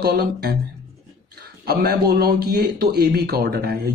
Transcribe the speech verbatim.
Column N है। अब मैं बोल रहा हूं कि ये तो ए बी का ऑर्डर आएगा,